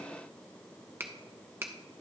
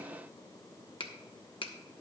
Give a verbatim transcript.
(no speech)